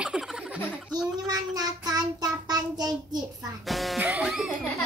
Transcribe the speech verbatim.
Gimana kan kapan jadi fan?